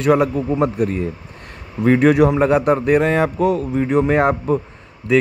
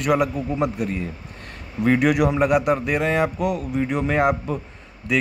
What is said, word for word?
वाला कुकू मत करिए। वीडियो जो हम लगातार दे रहे हैं आपको, वीडियो में आप